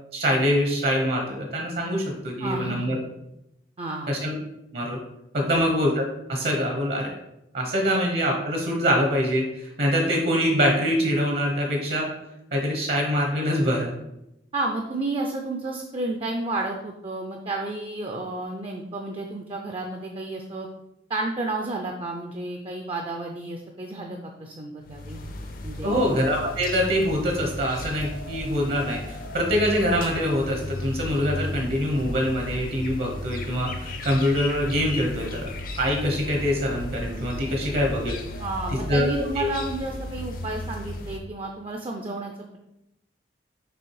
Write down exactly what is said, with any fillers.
शालेय स्टाईल मारतात. तर त्यांना सांगू शकतो, की हां, हां. नंबर हां. कशाला मारू? फक्त मग बोलतात, "असं का?" बोललो, "अरे, असं का म्हणजे आपल्याला सूट झालं पाहिजे. नाहीतर ते कोणी बॅटरी चिडवणार त्यापेक्षा काहीतरी स्टाईल मारलेलंच बरं." हां, मग तुम्ही असं तुमचं स्क्रीन टाईम वाढत होतं. मग त्यावेळी अ, नेमकं म्हणजे तुमच्या घरामध्ये काही असं ताणतणाव झाला का? म्हणजे काही वादावादी असं काही झालं का प्रसंग त्यावेळी? म्हणजे हो, घरामध्ये तर ते होतच असतं. असं नाही की होणार नाही. प्रत्येकाच्या घरामध्ये होत असतं. तुमचा मुलगा जर कंटिन्यू मोबाईलमध्ये टीव्ही बघतोय किंवा कॉम्प्युटरवर गेम खेळतोय, तर आई कशी काय ते सहन करेल किंवा ती कशी काय बघेल? हां, मग तिचं त्यांनी ती तुम्हाला म्हणजे असं काही उपाय सांगितले किंवा तुम्हाला समजवण्याचा